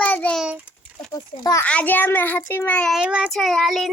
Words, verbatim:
પપ્પા દે તો આજે અમે હાથીમાં આવ્યા છે હાલી